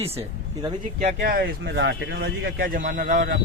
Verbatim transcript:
से रवि जी, क्या क्या इसमें रहा, टेक्नोलॉजी का क्या जमाना रहा और